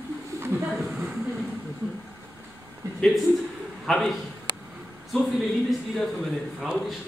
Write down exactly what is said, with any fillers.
Jetzt habe ich so viele Liebeslieder für meine Frau geschrieben.